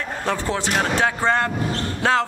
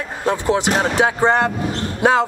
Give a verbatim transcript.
Of course, I got a deck wrap. Now,